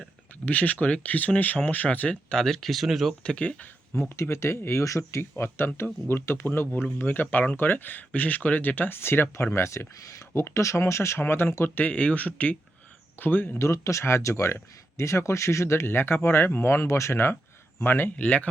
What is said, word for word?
বিশেষ করে খিঁচুনির সমস্যা আছে তাদের খিঁচুনি রোগ থেকে মুক্তি পেতে এই ওষুধটি অত্যন্ত গুরুত্বপূর্ণ ভূমিকা পালন করে, বিশেষ করে যেটা সিরাপ ফর্মে আছে। উক্ত সমস্যার সমাধান করতে এই ওষুধটি খুবই দূরত্ব সাহায্য করে। যে সকল শিশুদের লেখাপড়ায় মন বসে না, মানে লেখা